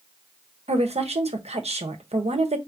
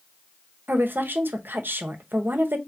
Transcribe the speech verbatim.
Her reflections were cut short, for one of the